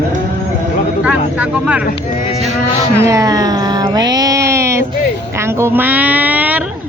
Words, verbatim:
Kang Kang Komar. Nah, wes Kang Komar.